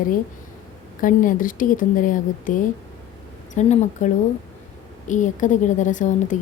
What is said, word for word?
ಕಣ್ಣಿನ ದೃಷ್ಟಿಗೆ ತೊಂದರೆಯಾಗುತ್ತೆ. ಸಣ್ಣ ಮಕ್ಕಳು ಈ ಎಕ್ಕದ ಗಿಡದ ರಸವನ್ನು ತೆಗೆ